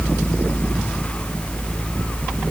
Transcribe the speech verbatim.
(no speech)